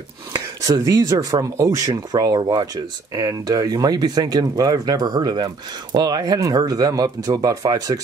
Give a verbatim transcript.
So these are from Ocean Crawler watches, and uh, you might be thinking, well, I've never heard of them. Well, I hadn't heard of them up until about five, six